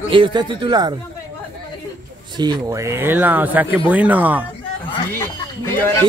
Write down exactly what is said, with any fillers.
¿Y usted es titular? Sí, abuela, o sea, qué buena. Sí.